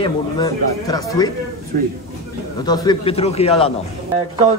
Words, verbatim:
Mówimy teraz sweep? Sweep. No to sweep pietruchy i Alano. Kto